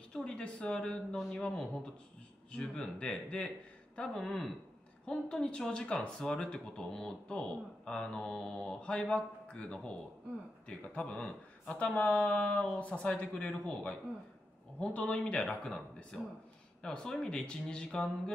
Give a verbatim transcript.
一人で座るのにはもう本当十分で、うん、で多分本当に長時間座るってことを思うと、うん、あのハイバックの方っていうか、多分頭を支えてくれる方が、うん、本当の意味では楽なんですよ、うん、だからそういう意味でいちにじかんぐらい